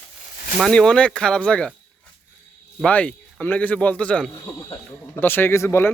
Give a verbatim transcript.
মানে অনেক খারাপ জায়গা। ভাই আপনি কিছু বলতে চান? দর্শকে কিছু বলেন।